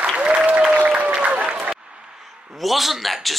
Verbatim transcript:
Wasn't that just